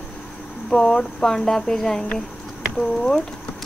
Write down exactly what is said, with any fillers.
board पांडा पे जाएंगे, dot